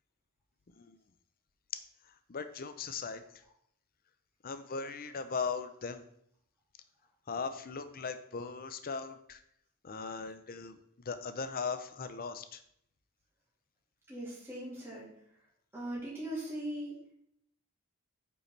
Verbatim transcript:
But jokes aside, I'm worried about them. Half look like burst out, and uh, the other half are lost. Yes, same, sir. Uh, did you see